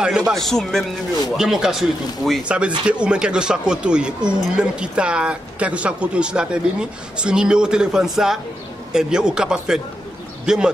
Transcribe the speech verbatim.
Sous même numéro. Il y a mon cas sur le tout. Oui. Ça veut dire que ou même quelque soit côté ou même qui t'a quelque soit côté sur la terre béni, sur numéro de téléphone ça, eh bien, au capable de faire demande